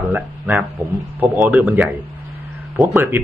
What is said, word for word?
แล้วนะครับผมเพราะออเดอร์มันใหญ่ผมเปิดปิด